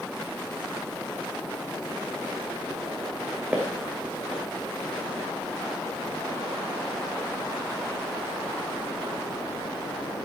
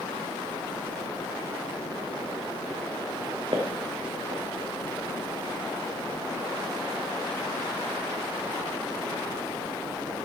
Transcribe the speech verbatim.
(no speech)